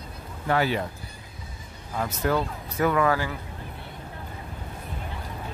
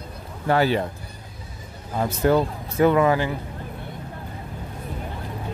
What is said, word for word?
Not yet. I'm still still running.